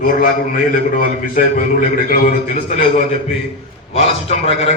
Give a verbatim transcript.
door lock ఉన్నాయి, లేకుంటే వాళ్ళు మిస్ అయిపోయారు, లేకుంటే ఎక్కడ పోయారో తెలుస్తలేదు అని చెప్పి వాళ్ళ సిస్టమ్ ప్రకారం